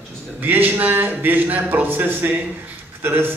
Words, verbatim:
běžné, běžné procesy, které si